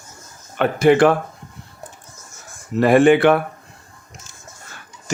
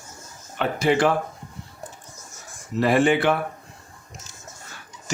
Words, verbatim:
अट्ठे का, नहले का,